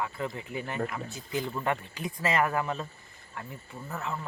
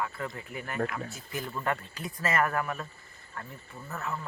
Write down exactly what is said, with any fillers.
पाखरं भेटले नाही, आमची तेलगुंडा भेटलीच नाही आज आम्हाला. आम्ही पूर्ण राऊंड